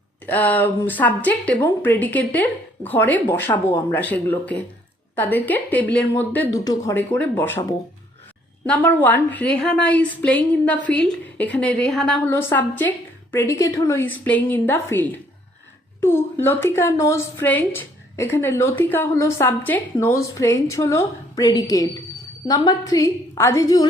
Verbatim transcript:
Subject এবং প্রেডিকেটের ঘরে বসাবো আমরা সেগুলোকে, তাদেরকে টেবিলের মধ্যে দুটো ঘরে করে বসাবো। Number one, Rehana is playing in the field. এখানে রেহানা হলো সাবজেক্ট, প্রেডিকেট হলো is playing in the field. Two, Latika nose French. এখানে লতিকা হলো সাবজেক্ট, নোজ ফ্রেঞ্চ হলো প্রেডিকেট। Number three, Azizul